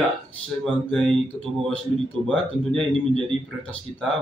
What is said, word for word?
Ya, sebagai Ketua Bawaslu di Toba, tentunya ini menjadi prioritas kita